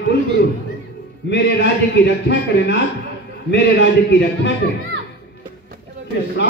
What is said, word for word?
कुलगुरु मेरे राज्य की रक्षा करें नाथ, मेरे राज्य की रक्षा करें।